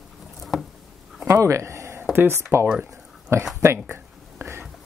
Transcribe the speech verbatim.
Okay, this is powered, I think.